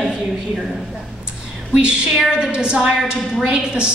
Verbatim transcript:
of you here. We share the desire to break the